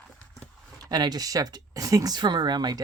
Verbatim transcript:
And I just shoved things from around my desk.